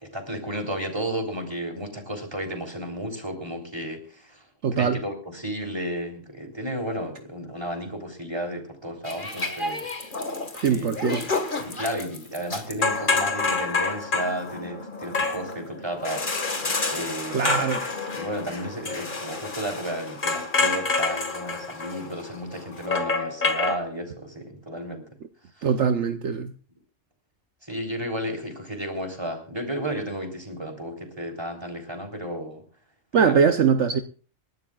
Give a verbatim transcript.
estás descubriendo todavía todo, como que muchas cosas todavía te emocionan mucho, como que crees que Total. todo es posible. Eh, tienes, bueno, un, un abanico de posibilidades por todos lados, entonces, cien por ciento. y claro, y además tienes un poco más de independencia, tienes, tienes tu esposa y tu plata. Eh, Claro. y bueno, también es, es como justo la época de las fiestas, bueno, salir, conocer mucha gente nueva en la universidad y eso, sí, totalmente. Totalmente. Sí, yo, yo no igual escogería como esa. Yo, yo, bueno, yo tengo veinticinco, tampoco es que esté tan, tan lejano, pero, Bueno, pero ya se nota así.